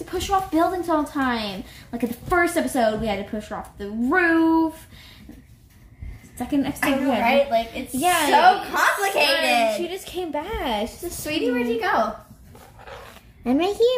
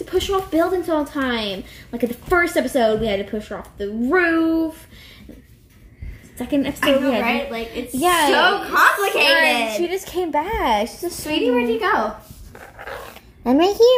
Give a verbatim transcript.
push her off buildings all the time. Like in the first episode, we had to push her off the roof. Second episode, I know, we had right? To, like it's yeah, so complicated. She just came back. She's just sweetie. Where'd you go? I'm right here.